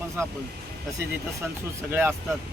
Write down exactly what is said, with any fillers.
आपण तसे तिथं सणसूद सगळे असतात